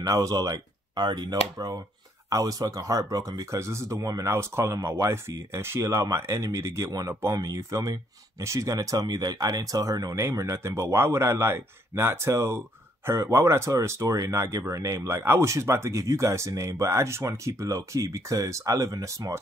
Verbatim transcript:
And I was all like, I already know, bro. I was fucking heartbroken because this is the woman I was calling my wifey, and she allowed my enemy to get one up on me, you feel me? And she's gonna tell me that I didn't tell her no name or nothing, but why would I like not tell her, why would I tell her a story and not give her a name? Like, I was just about to give you guys a name, but I just want to keep it low key because I live in a small